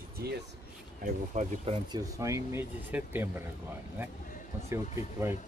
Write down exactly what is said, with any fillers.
dias, aí eu vou fazer plantação em mês de setembro agora, né? Não sei o que, que vai